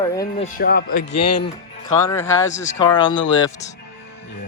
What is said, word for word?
We're in the shop again. Connor has his car on the lift.